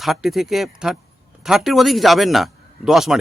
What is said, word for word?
thirty থেকে থার্টির মধ্যে যাবেন না, দশ মানে